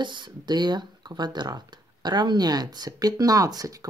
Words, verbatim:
эс дэ квадрат равняется пятнадцать